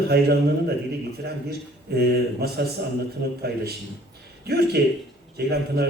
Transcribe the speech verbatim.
hayranlığını da dile getiren bir e, masalsı anlatımı paylaşayım. Diyor ki Ceylanpınar